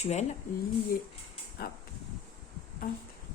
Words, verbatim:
lié. Hop, hop.